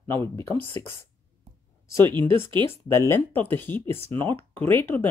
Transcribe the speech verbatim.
Now it becomes six. So in this case, the length of the heap is not greater than